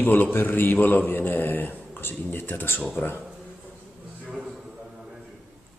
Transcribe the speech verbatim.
rivolo per rivolo viene così iniettata sopra.